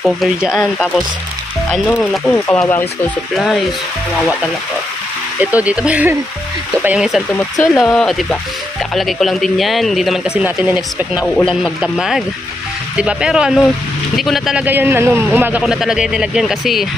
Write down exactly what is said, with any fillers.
cover dyan. Tapos, ano, naku, kawawa ang school supplies. Kawawa talaga. Ito, dito pa. Ito pa yung isang tumutsulo. O, diba? Kakalagay ko lang din yan. Hindi naman kasi natin in-expect na uulan magdamag. Diba? Pero ano, hindi ko na talaga yan, ano, umaga ko na talaga yan nilagyan kasi